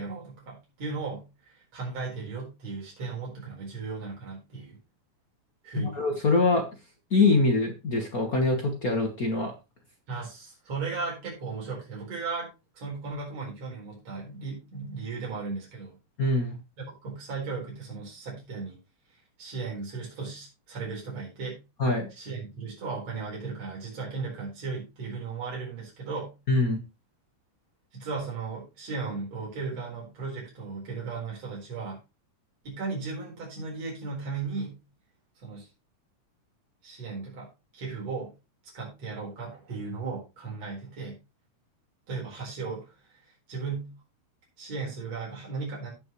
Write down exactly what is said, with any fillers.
のとかっていうのを考えてるよっていう視点を持っておくのが重要なのかなっていうふうに。それはいい意味でですか？お金を取ってやろうっていうのは。あ、それが結構面白くて、僕がそのこの学問に興味を持った理、理由でもあるんですけど、うん。国際協力ってそのさっき言ったように支援する人とされる人がいて、はい。支援する人はお金をあげてるから実は権力が強いっていうふうに思われるんですけど、うん。実はその支援を受ける側のプロジェクトを受ける側の人たちはいかに自分たちの利益のためにその支援とか寄付を使ってやろうかっていうのを考えてて、例えば橋を自分支援する側が何か